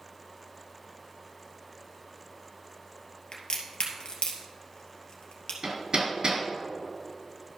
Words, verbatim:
(no speech)